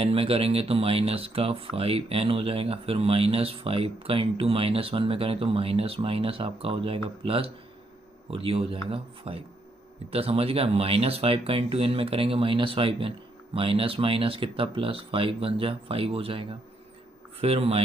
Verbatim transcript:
N में करेंगे तो माइनस का फाइव एन हो जाएगा, फिर माइनस फाइव का इंटू माइनस वन में करें तो माइनस माइनस आपका हो जाएगा प्लस, और ये हो जाएगा फाइव। इतना समझ गया। माइनस फाइव का इंटू एन में करेंगे minus five N, minus minus कितना प्लस, फाइव बन जा फाइव हो जाएगा। फिर